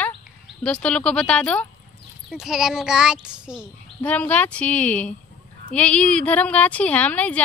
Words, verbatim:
दोस्तों लोग को बता दो। धर्मगाछी। धर्मगाछी, ये धर्मगाछी है, हम नहीं